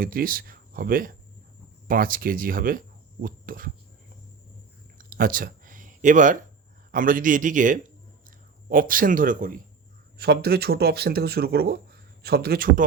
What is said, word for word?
পঁয়ত্রিশ হবে পাঁচ কেজি হবে উত্তর। আচ্ছা, এবার আমরা যদি এটিকে অপশন ধরে করি, সব থেকে ছোটো অপশন থেকে শুরু করব। সব থেকে ছোটো